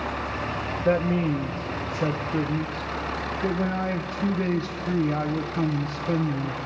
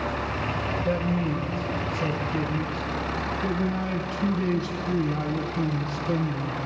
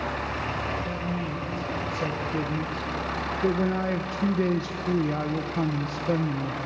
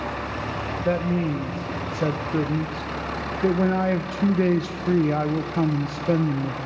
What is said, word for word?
That means, said Giddens, that when I have two days free I will come and spend them with you.